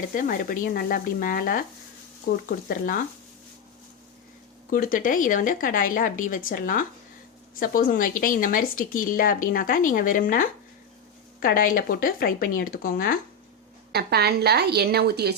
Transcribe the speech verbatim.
எடுத்து மறுபடியும் நல்லா அப்படி மேலே கோட் கொடுத்துடலாம். கொடுத்துட்டு இதை வந்து கடாயில் அப்படி வச்சிடலாம். சப்போஸ் உங்கள்கிட்ட இந்த மாதிரி ஸ்டிக்கி இல்லை அப்படின்னாக்கா நீங்கள் வெறும்னா கடாயில் போட்டு ஃப்ரை பண்ணி எடுத்துக்கோங்க. பேனில் எண்ணெய் ஊற்றி வச்சு